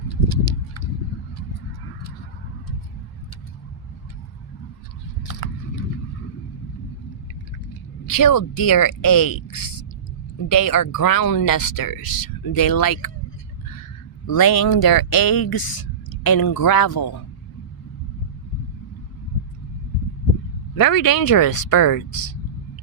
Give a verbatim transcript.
Killdeer eggs. They are ground nesters. They like laying their eggs in gravel. Very dangerous birds.